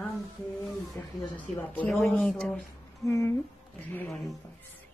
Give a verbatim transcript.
Y tejidos así vaporosos. Qué bonito. Mm. Es muy bonito.